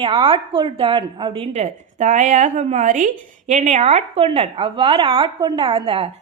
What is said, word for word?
ஆட்கொண்டான் அப்படின்ற தாயாக மாறி என்னை ஆட்கொண்டான். அவ்வாறு ஆட்கொண்ட அந்த